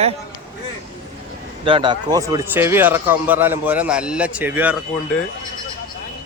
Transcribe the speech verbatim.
ഇതാണ്ട ക്രോസ് പിടി ചെവി ഇറക്കം പറഞ്ഞാലും പോലെ നല്ല ചെവി ഇറക്കമുണ്ട്.